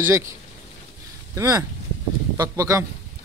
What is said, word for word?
Değil mi? Bak bakalım.